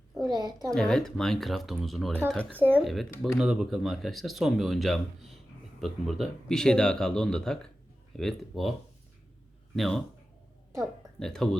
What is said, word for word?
Oraya tamam. Evet, Minecraft domuzunu oraya Taktım. tak. Evet, buna da bakalım arkadaşlar. Son bir oyuncağım. Bakın burada. Bir şey evet. daha kaldı, onu da tak. Evet, o. Ne o? Tavuk. Evet, tavuğu